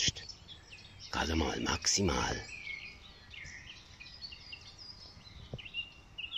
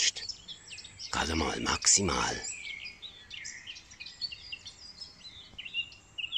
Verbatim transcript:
gerutscht. Gerade mal maximal.